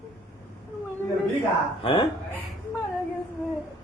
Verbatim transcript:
Hã?